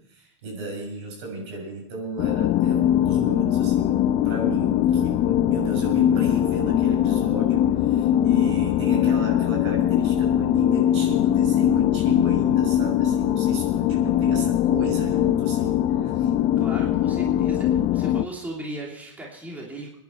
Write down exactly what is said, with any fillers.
E daí, justamente ali, então era, é um dos momentos assim, pra mim, que, meu Deus, eu me vibrei vendo aquele episódio. E tem aquela, aquela característica do anime antigo, desenho antigo ainda, sabe? Assim, não sei se tu, tipo, tem essa coisa junto, assim. Claro, com certeza. Você falou sobre a justificativa dele